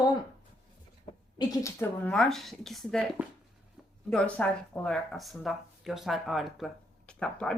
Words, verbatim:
Son iki kitabım var. İkisi de görsel olarak aslında görsel ağırlıklı kitaplar.